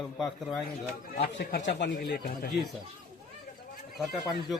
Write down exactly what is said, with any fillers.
पास करवाएंगे घर। आपसे खर्चा पानी के लिए कहते हैं? जी सर, खर्चा पानी जो